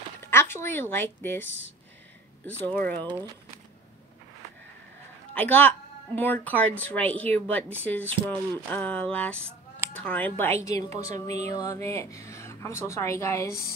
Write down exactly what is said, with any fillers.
actually like this Zoro. I got more cards right here, but this is from uh, last time, but I didn't post a video of it. I'm so sorry, guys.